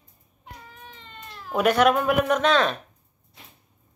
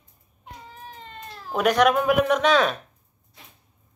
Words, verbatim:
Udah sarapan belum, Nurna?